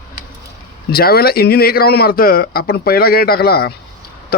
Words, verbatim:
ज्यावेळेला इंजिन एक राऊंड मारतं, आपण पहिला गेअर टाकला